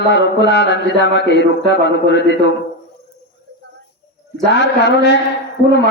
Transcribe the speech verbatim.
আল্লাহ রাব্বুল আলামিন যদি আমাকে এই রোগটা ভালো করে দিত, যার কারণে কোনো